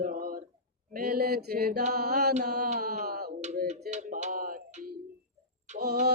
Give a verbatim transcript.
মেলেছে ডানা উড়েছে পাখি।